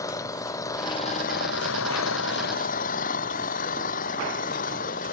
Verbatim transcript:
(no speech)